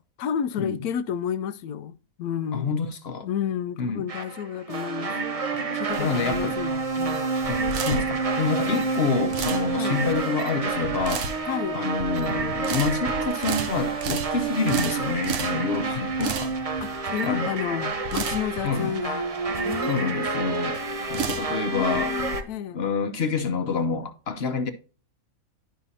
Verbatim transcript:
多分それいけうん。ると思いますよ。うあ、本当ん。ですか？うん、多分うん。大丈夫だと思います。聞いたことあなので、やっぱり、りますもん。あ、そうですか。でもなんか一個、あの、心はい。配事があるとすれば、はい。あの、街の活断が大きすぎるんですよね。そのヨーロッパの方が。あ、ヨーロッパあの、の街のそうなん、雑音が。へそうなんです。そえ、の、えっと、例えば、ええ、うん、救急車の音がもう明らかにで